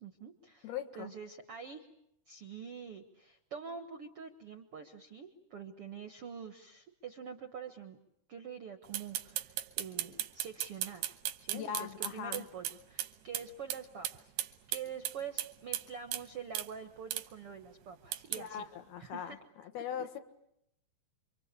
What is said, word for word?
Ujú. Rico. Entonces ahí sí toma un poquito de tiempo, eso sí, porque tiene sus, es una preparación, yo lo diría como eh, seccionada, ¿sí? Ya, Entonces que ajá. primero el pollo, que después las papas, que después mezclamos el agua del pollo con lo de las papas y así. Claro, ajá. Pero se